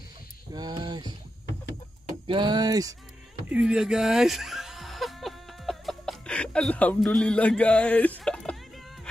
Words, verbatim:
Guys, guys, ini dia guys. Alhamdulillah guys.